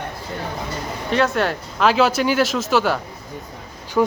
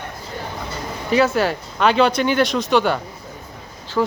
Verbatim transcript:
ঠিক আছে, আগে হচ্ছে নিজের সুস্থতা।